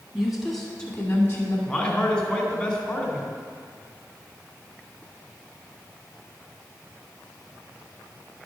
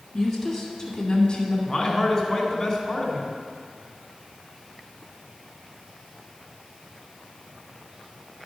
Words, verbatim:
Eustace took them to the... My heart is quite the best part of me.